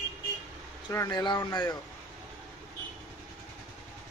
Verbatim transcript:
చూడండి ఎలా ఉన్నాయో.